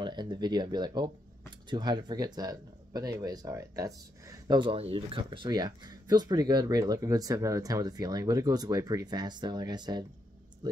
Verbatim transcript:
I want to end the video and be like, oh, too high to forget that. But anyways, all right, that's that was all I needed to cover. So yeah, feels pretty good. Rate it like a good seven out of ten with a feeling, but it goes away pretty fast though, like I said.